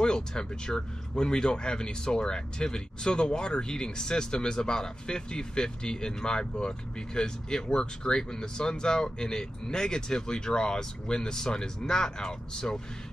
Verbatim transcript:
soil temperature when we don't have any solar activity. So the water heating system is about a fifty fifty in my book, because it works great when the sun's out and it negatively draws when the sun is not out. So